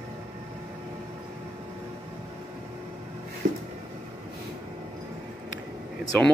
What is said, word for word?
It's almost